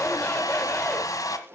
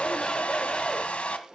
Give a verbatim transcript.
(no speech)